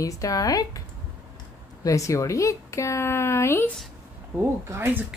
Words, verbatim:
Is dark. Let's see what it is, guys. Oh, guys.